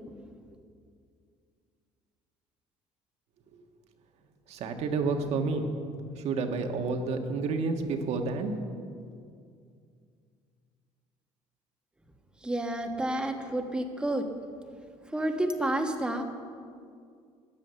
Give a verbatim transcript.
Saturday works for me. Should I buy all the ingredients before then? Yeah, that would be good. For the pasta,